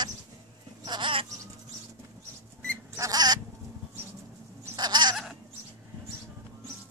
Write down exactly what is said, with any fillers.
(no speech)